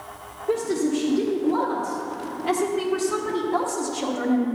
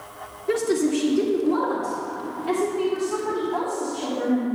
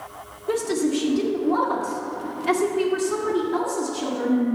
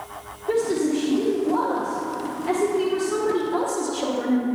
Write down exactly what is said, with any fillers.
Just as if she didn't want it. As if we were somebody else's children and